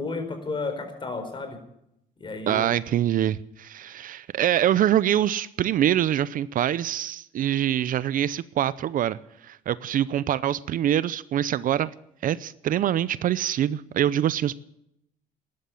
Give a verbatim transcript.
Oi pra tua capital, sabe? E Ah, aí, entendi. É, eu já joguei os primeiros Age of Empires e já joguei esse quatro agora. Aí eu consigo comparar os primeiros com esse agora, é extremamente parecido. Aí eu digo assim, os